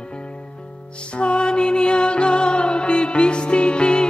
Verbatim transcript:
Sanin yaga bibistiki